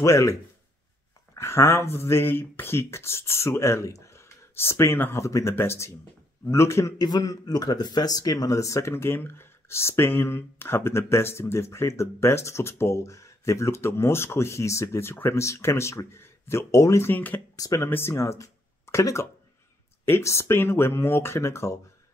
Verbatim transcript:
too early. Have they peaked too early? Spain have been the best team. Looking, even looking at the first game and at the second game, Spain have been the best team. They've played the best football. They've looked the most cohesive. They've chemistry. The only thing Spain are missing are clinical. If Spain were more clinical,